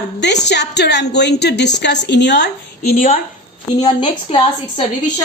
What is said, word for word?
This chapter I'm going to discuss in your in your in your next class. It's a revision.